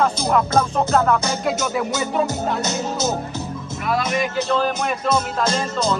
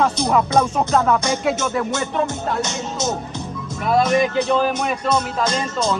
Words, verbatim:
A sus aplausos cada vez que yo demuestro mi talento. Cada vez que yo demuestro mi talento.